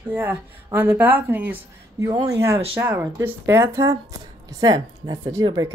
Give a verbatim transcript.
Yeah, on the balconies, you only have a shower. This bathtub, like I said, that's the deal breaker.